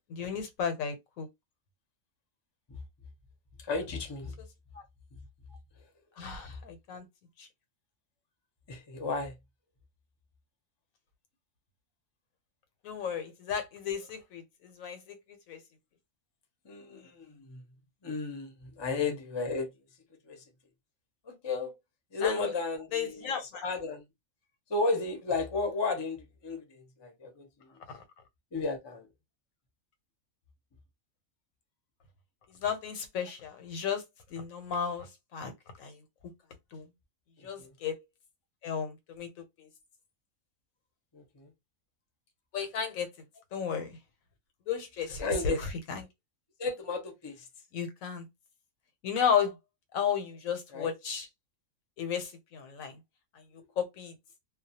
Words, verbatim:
The only spag I cook. Can you teach me? So I can't teach Why? you. Don't worry. It is that it's a secret. It's my secret recipe. Mm. Mm. I heard you. I heard you. Secret recipe. Okay. Oh. Is it more And than there's the yam. spag and so what is it like? What What are the ing- ingredients like you're going to use? Maybe I can. It's nothing special. It's just the normal spag that you cook at home. You just Okay. get um tomato paste. Okay. But you can't get it. Don't worry. Don't stress Can't get. yourself. You can't. You said tomato paste. You can't. You know how, how you just Right. watch a recipe online and you copy it.